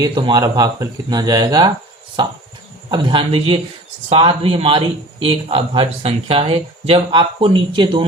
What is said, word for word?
ये तुम्हारा भागफल कितना जाएगा, सात। अब ध्यान दीजिए सात भी हमारी एक अभाज्य संख्या है। जब आपको नीचे दोनों